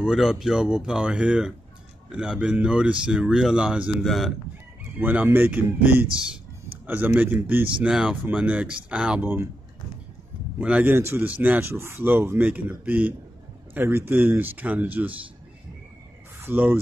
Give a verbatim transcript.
What up, y'all? Willpower here. And I've been noticing, realizing that when I'm making beats, as I'm making beats now for my next album, when I get into this natural flow of making a beat, everything's kind of just flows